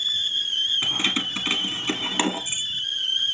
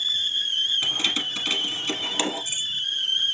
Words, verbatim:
(no speech)